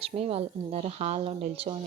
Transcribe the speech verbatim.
లక్ష్మి వాళ్ళందరూ హాల్లో నిల్చొని